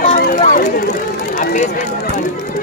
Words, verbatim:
आप